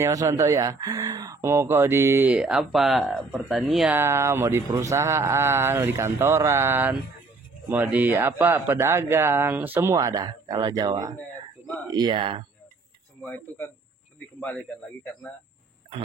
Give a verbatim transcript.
Mas Wanto ya, mau kok di apa pertanian, mau di perusahaan, mau di kantoran, mau di apa pedagang, semua ada kalau Jawa. Iya. Semua itu kan dikembalikan lagi karena